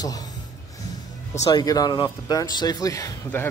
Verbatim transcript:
So we'll see how you get on and off the bench safely with the heavy